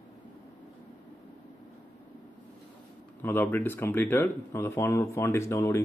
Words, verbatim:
Now the update is completed. Now the font, font is downloading.